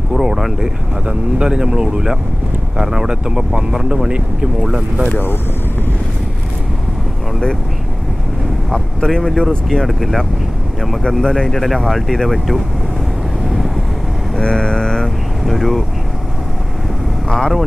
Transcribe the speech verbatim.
മണിക്കൂർ ഓടാണ്ട്. അതെന്തായാലും നമ്മൾ ഓടില്ല, കാരണം അവിടെ എത്തുമ്പോൾ പന്ത്രണ്ട് മണിക്ക് മുകളിൽ എന്തായാലും ആവും. അതുകൊണ്ട് അത്രയും വലിയ റിസ്ക് ഞാൻ എടുക്കില്ല. നമുക്ക് എന്തായാലും അതിൻ്റെ ഇടയിൽ ഹാൾട്ട് ചെയ്തേ പറ്റൂ. ഒരു ആറ്